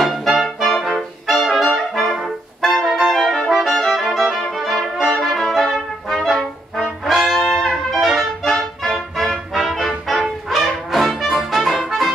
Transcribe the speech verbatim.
(no speech)